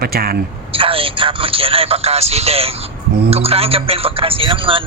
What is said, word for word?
อาจารย์ใช่ครับมันเขียนให้ปากกาสีแดงทุกครั้งจะเป็นปากกาสีน้ำเงิน